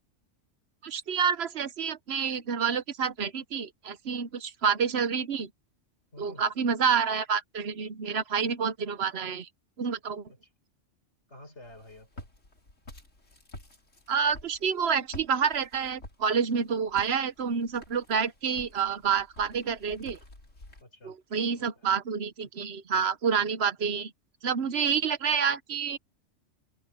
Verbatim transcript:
कुछ नहीं यार, बस ऐसे ही अपने घर वालों के साथ बैठी थी। ऐसी ही कुछ बातें चल रही थी। तो हम्म। काफी मजा आ रहा है बात करने में। मेरा भाई भी बहुत दिनों बाद आया है। तुम बताओ। अच्छा। कहाँ से आया भाई अब? आ, कुछ नहीं, वो एक्चुअली बाहर रहता है कॉलेज में, तो आया है। तो हम सब लोग बैठ के आ, बात बातें कर रहे थे। अच्छा। तो वही सब बात हो रही थी कि हाँ, पुरानी बातें। मतलब मुझे यही लग रहा है यार कि